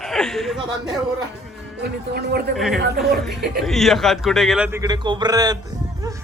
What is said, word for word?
एकात कुठे गेला तिकडे कोबऱ्यात